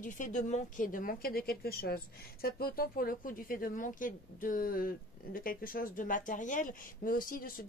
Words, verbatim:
du fait de manquer, de manquer de quelque chose. Ça peut autant pour le coup du fait de manquer de, de quelque chose de matériel, mais aussi de se